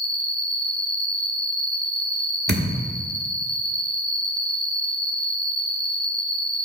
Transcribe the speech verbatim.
(no speech)